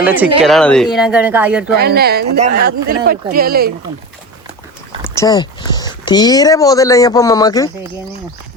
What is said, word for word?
ചിക്കനാണത്. തീരെ ബോധമില്ല അപ്പൊ അമ്മക്ക്.